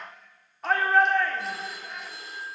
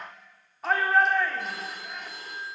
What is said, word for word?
Are you ready?